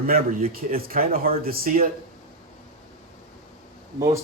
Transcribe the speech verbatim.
Remember, you can, it's kind of hard to see it. Most